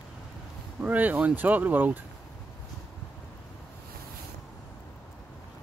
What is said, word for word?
Right on top of the world.